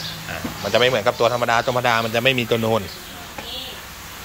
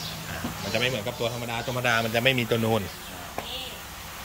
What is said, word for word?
อ่ามันจะไม่เหมือนกับตัวธรรมดาตัวธรรมดามันจะไม่มีตัวนูน